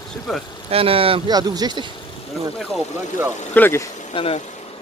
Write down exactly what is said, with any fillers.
Super. En uh, ja, doe voorzichtig. Ik ben er goed mee geholpen, dankjewel. Gelukkig. En, uh,